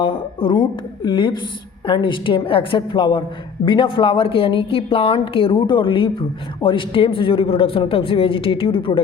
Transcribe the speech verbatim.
root, leaves and stem accept flower, बिना flower के यानी कि प्लांट के रूट और लीफ और स्टेम से जो रिप्रोडक्शन होता है उसे वेजिटेटिव रिप्रोडक्शन